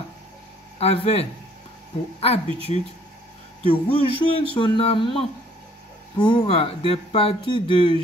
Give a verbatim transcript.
avait pour habitude de rejoindre son amant pour des parties de